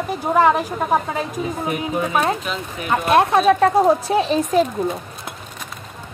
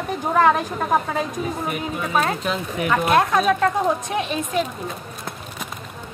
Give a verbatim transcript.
জোড়া আড়াইশো টাকা আপনারা এই চুড়িগুলো নিয়ে নিতে পারেন। আর এক হাজার টাকা হচ্ছে এই সেটগুলো।